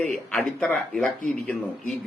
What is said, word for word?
അടിത്തറ ഇളക്കിയിരിക്കുന്നു. ഈ